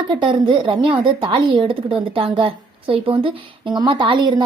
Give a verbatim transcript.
கிட்ட இருந்து ரம்யா வந்து தாலியை எடுத்துக்கிட்டு வந்துட்டாங்க. ஸோ இப்போ வந்து எங்கள் அம்மா தாலி இருந்தால்